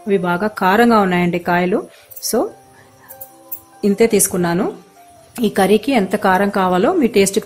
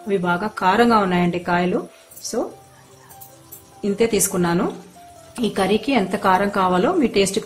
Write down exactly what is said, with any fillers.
ఇవి బాగా కారంగా ఉన్నాయండి కాయలు. సో ఇంతే తీసుకున్నాను. ఈ కర్రీకి ఎంత కారం కావాలో మీ టేస్ట్